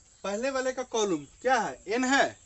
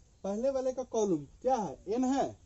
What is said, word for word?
पहले वाले का कॉलम क्या है? एन है।